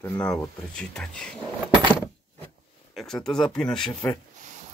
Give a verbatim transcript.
ten návod prečítať. Jak sa to zapína, šefe?